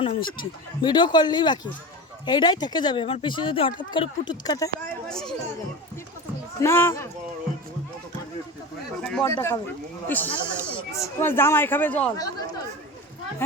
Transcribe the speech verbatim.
না মিষ্টি ভিডিও করলেই বাকি এইটাই থেকে যাবে আমার পিছিয়ে যদি হঠাৎ করে পুটুত কাটে না বড়টা খাবে তোমার জামাই খাবে জল